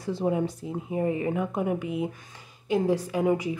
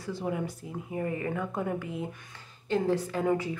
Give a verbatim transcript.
This is what I'm seeing here. You're not going to be in this energy